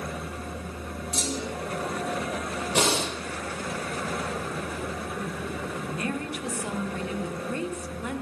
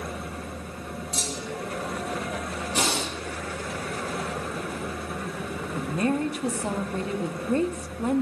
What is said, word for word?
The marriage was celebrated with great splendor.